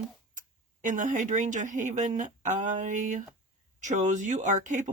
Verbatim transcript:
in the Hydrangea Haven, I chose You Are Capable.